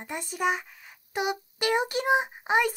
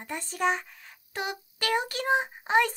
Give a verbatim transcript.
私がとっておきのおいし